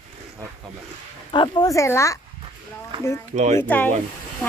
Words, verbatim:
ครับทำแล้วอ่ะปูเสร็จละดีใจ